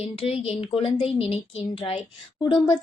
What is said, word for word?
என்று என் குழந்தை நினைக்கின்றாய். குடும்பத்தில்